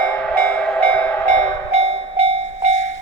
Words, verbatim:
(no speech)